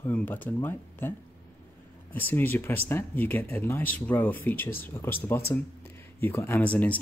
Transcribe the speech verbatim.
home button right there. As soon as you press that, you get a nice row of features across the bottom. You've got Amazon Instant